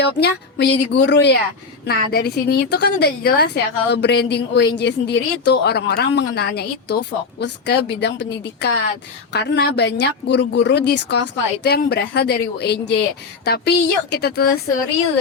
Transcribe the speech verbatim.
Jawabnya mau jadi guru ya. Nah dari sini itu kan udah jelas ya kalau branding U N J sendiri itu orang-orang mengenalnya itu fokus ke bidang pendidikan, karena banyak guru-guru di sekolah-sekolah itu yang berasal dari U N J. Tapi yuk kita telusuri